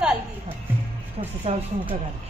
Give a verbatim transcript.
साल की। थोड़ा सा साल सुन कर